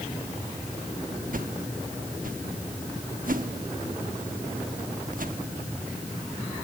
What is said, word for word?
(no speech)